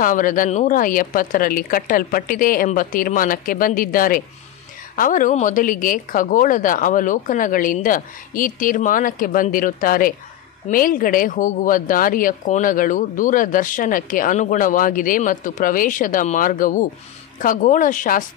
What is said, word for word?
ಸಾವಿರದ ನೂರ ಎಪ್ಪತ್ತರಲ್ಲಿ ಕಟ್ಟಲ್ಪಟ್ಟಿದೆ ಎಂಬ ತೀರ್ಮಾನಕ್ಕೆ ಬಂದಿದ್ದಾರೆ. ಅವರು ಮೊದಲಿಗೆ ಖಗೋಳದ ಅವಲೋಕನಗಳಿಂದ ಈ ತೀರ್ಮಾನಕ್ಕೆ ಬಂದಿರುತ್ತಾರೆ. ಮೇಲ್ಗಡೆ ಹೋಗುವ ದಾರಿಯ ಕೋನಗಳು ದೂರದರ್ಶನಕ್ಕೆ ಅನುಗುಣವಾಗಿದೆ ಮತ್ತು ಪ್ರವೇಶದ ಮಾರ್ಗವು ಖಗೋಳಶಾಸ್ತ್ರ